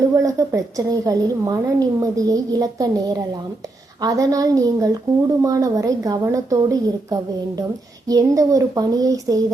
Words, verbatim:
அலுவலக பிரச்சனைகளில் மன நிம்மதியை இழக்க நேரலாம். அதனால் நீங்கள் கூடுமான வரை கவனத்தோடு இருக்க வேண்டும். எந்த ஒரு பணியை செய்த